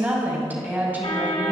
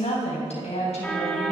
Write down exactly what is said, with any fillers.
Nothing to add to your